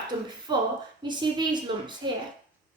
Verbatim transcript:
done before, you see these lumps here.